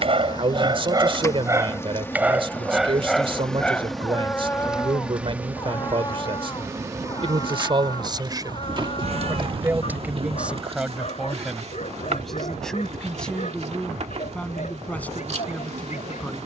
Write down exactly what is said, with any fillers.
I was in such a state of mind that I passed with scarcely so much as a glance at the room where my new-found father sat sleeping. It was a solemn assertion, but it failed to convince the crowd before him, which, as the truth concerned the room found in the breast that was never to be forgotten.